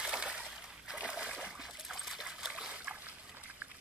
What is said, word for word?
(no speech)